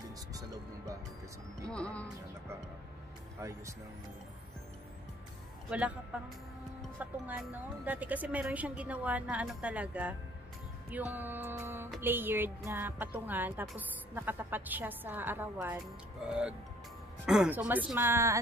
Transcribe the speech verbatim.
things ko sa loob ng bahay kasi hindi ko uh-uh. na naka-ayos ng... Wala ka pang patungan, no? Dati kasi meron siyang ginawa na ano talaga, yung layered na patungan, tapos nakatapat siya sa arawan. Pag... so, mas ma...